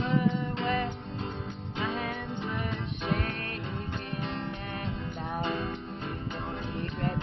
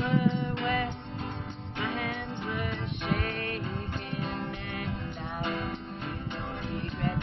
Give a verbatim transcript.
wet, my hands were shaking and I don't regret